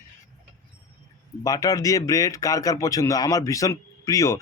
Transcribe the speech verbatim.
Butter দিয়ে bread কার কার পছন্দ? আমার ভীষণ প্রিয়।